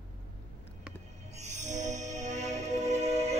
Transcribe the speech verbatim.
(no speech)